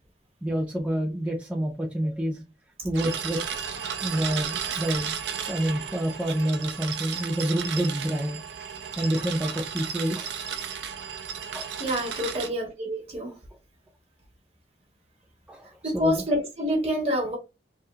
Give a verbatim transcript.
They also go, get some opportunities to work with the, the I mean for foreigners or something with a good, good brand and different type of people. Yeah, I totally agree with you. So Because flexibility and uh,